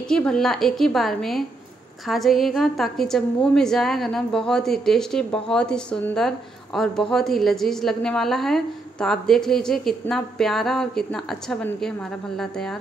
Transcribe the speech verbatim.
एक ही भल्ला एक ही बार में खा जाइएगा, ताकि जब मुंह में जाएगा ना बहुत ही टेस्टी, बहुत ही सुंदर और बहुत ही लजीज लगने वाला है। तो आप देख लीजिए कितना प्यारा और कितना अच्छा बनके हमारा भल्ला तैयार